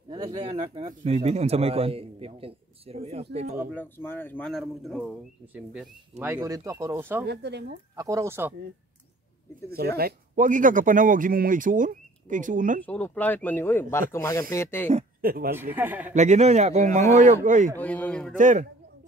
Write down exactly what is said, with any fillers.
Nanas lang anak nga. Maybe unsa may kuan? fifteen zero ya. Pay-up lang semana semana ra mo dito. Oh, December. May ko dito ako ra usaw. Ako ra usaw. Solo flight. Wa gi ka kapanawag si mong mga igsuon? Kay igsuonan? Solo flight man ni oy, barko magang plete. Lagi no nya kung manguyog oy. Sir.